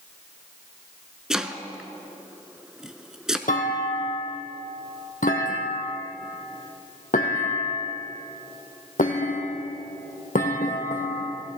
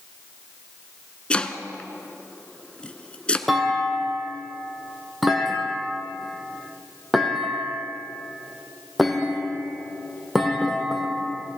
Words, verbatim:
(no speech)